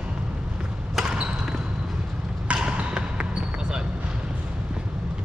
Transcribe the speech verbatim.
(no speech)